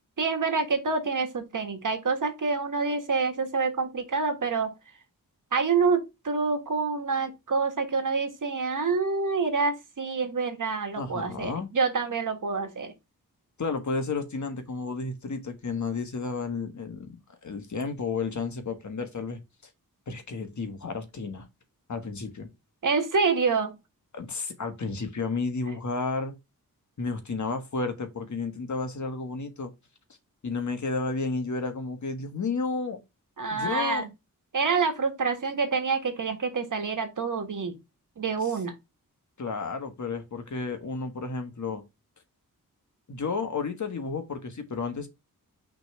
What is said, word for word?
Sí, es verdad que todo tiene su técnica. Hay cosas que uno dice, eso se ve complicado, pero hay unos trucos, una cosa que uno dice, ah, era así, es verdad, lo puedo hacer. Ajá. Yo también lo puedo hacer. Claro, puede ser obstinante, como vos dijiste ahorita, que nadie se daba el, el, el tiempo o el chance para aprender, tal vez. Pero es que dibujar obstina al principio. ¿En serio? Ts- Al principio a mí dibujar me obstinaba fuerte porque yo intentaba hacer algo bonito y no me quedaba bien y yo era como que, Dios mío, Ah, yo. era la frustración que tenía que querías que te saliera todo bien, de una. Claro, pero es porque uno, por ejemplo, yo ahorita dibujo porque sí, pero antes